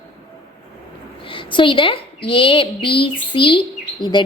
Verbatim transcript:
so இதை ஏ B C இதை